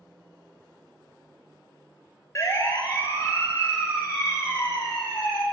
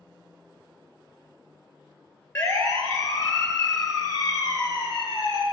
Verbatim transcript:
(no speech)